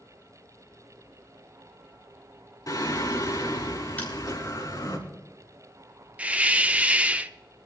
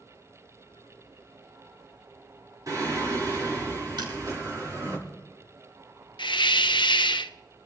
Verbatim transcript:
(no speech)